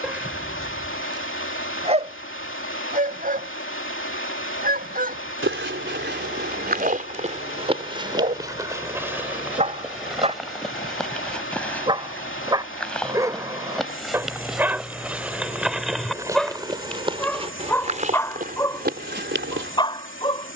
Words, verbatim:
(no speech)